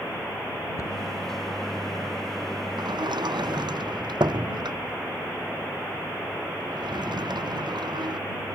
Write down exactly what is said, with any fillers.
(no speech)